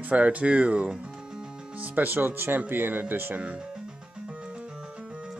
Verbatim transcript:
Fire two Special Champion Edition.